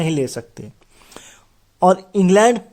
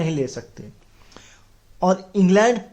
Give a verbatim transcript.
नहीं ले सकते। और इंग्लैंड